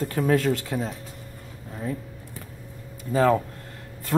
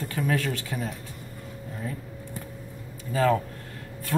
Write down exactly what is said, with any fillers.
the commissures connect. All right. Now,